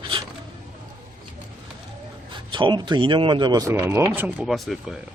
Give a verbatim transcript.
처음부터 인형만 잡았으면 엄청 뽑았을 거예요.